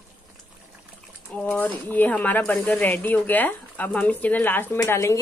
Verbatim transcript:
और ये हमारा बनकर रेडी हो गया है। अब हम इसके अंदर लास्ट में डालेंगे